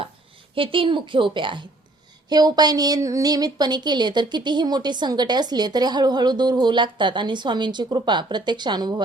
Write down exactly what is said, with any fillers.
हे तीन मुख्य उपाय आहेत. हे उपाय नियमितपणे केले तर कितीही मोठी संकटे असले तरी हळूहळू दूर होऊ लागतात आणि स्वामींची कृपा प्रत्यक्ष अनुभव